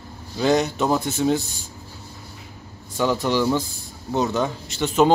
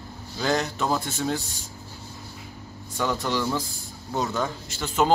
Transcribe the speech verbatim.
Ve domatesimiz, salatalığımız burada. İşte somon